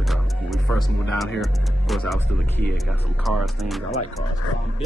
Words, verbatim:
Uh, when we first moved down here, of course, I was still a kid, got some cars, things. I like cars.